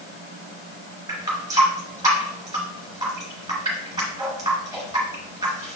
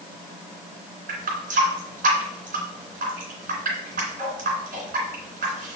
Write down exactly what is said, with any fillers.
(no speech)